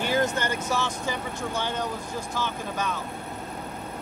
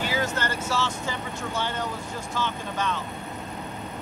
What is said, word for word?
Here's that exhaust temperature light I was just talking about.